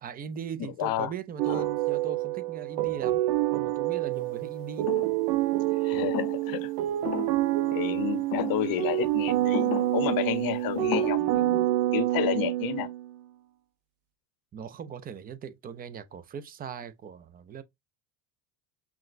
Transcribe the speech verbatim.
À, indie thì tôi có biết nhưng mà tôi nhưng mà tôi không thích uh, indie lắm. Nhưng mà tôi biết là nhiều người thích indie. Hiện cả tôi thì lại thích nghe indie. Ủa mà bạn hay nghe thường nghe dòng kiểu thể loại nhạc như thế nào? Nó không có thể là nhất định. Tôi nghe nhạc của Flipside, của Lip